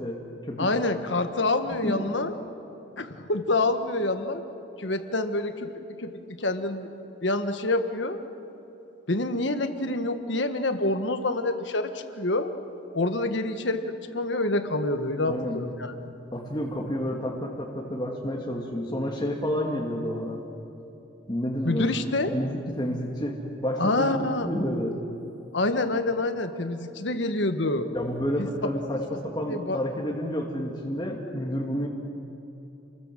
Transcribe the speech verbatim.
Köpek. Aynen, kartı almıyor yanına. Kartı almıyor yanına. Küvetten böyle köpüklü köpüklü kendini bir anda şey yapıyor. Benim niye elektriğim yok diye mi ne bornozla mı ne dışarı çıkıyor. Orada da geri içeri çıkamıyor, öyle kalıyordu. Öyle hatırlıyorum yani. Hatırlıyorum, kapıyı böyle tak tak tak tak tak açmaya çalışıyorum. Sonra şey falan geliyordu ona. Nedir müdür bu? İşte. Temizlikçi temizlikçi. Başka temizlikçi. Aynen aynen aynen. Temizlikçi de geliyordu. Ya bu böyle tabii saçma sapan hareket edince otelin içinde müdür bunu